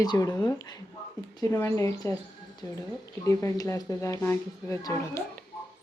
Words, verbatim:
చూడు ఇచ్చినవన్నీ ఏడ్ చేస్తుంది చూడు కిడ్నీ పెయిన్ క్లాస్ నాకు ఇస్తుందా చూడు